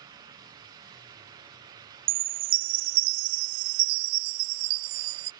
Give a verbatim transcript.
(no speech)